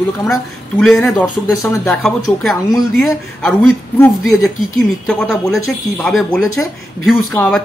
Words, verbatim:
এগুলোকে আমরা তুলে এনে দর্শকদের সামনে দেখাবো চোখে আঙুল দিয়ে আর উইথ প্রুফ দিয়ে যে কি কি মিথ্যে কথা বলেছে, কিভাবে বলেছে ভিউজ কামাবার